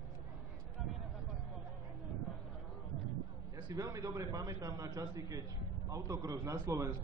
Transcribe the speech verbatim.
Ja si veľmi dobre pamätám na časy, keď autocross na Slovensku